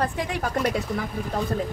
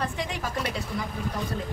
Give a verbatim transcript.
First అయితే ఈ పక్కన పెట్టేసుకున్నాను, మీకు అవసరం లేదు.